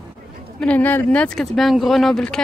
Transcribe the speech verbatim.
من هنا البنات كتبان غرونوبل